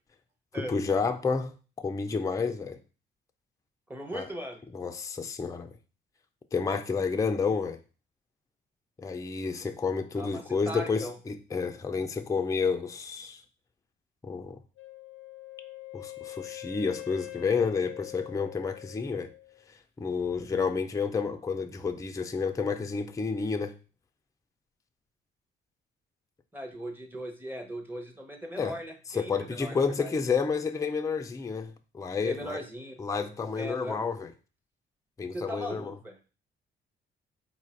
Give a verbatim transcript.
Fui pro É. Japa, comi demais, velho. Comeu muito, Ah, mano? nossa senhora, velho. O temaki lá é grandão, velho. Aí você come Ah, tudo de mas você coisa, tá, depois, então. e- é, além de você comer os, o, os- o sushi, as coisas que vem, né? Daí depois você vai comer um temakizinho, velho. No, geralmente vem um tema, quando é de rodízio assim, vem um temakizinho pequenininho, né? Ah, de rodízio, de rodízio, é, do de rodízio normalmente é menor, É, né? você Sempre pode é pedir menor, né? quanto Vem você mais. quiser, mas ele vem menorzinho, né? Lá é, Bem lá, é- menorzinho. lá é do tamanho É, não é- normal, velho. Vem do Você tá tamanho maluco, normal. velho.